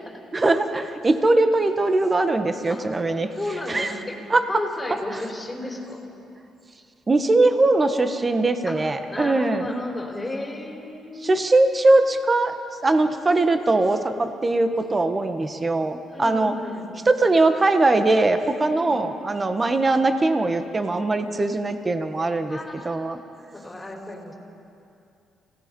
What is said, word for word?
一刀流と二刀流があるんですよ、ちなみに。そうなんですね。関西ご出身ですか？西日本の出身ですね。なるほど、なるほど。へえ。出身地を近あの聞かれると大阪っていうことは多いんですよ。あの一つには海外で他のあのマイナーな県を言ってもあんまり通じないっていうのもあるんですけど。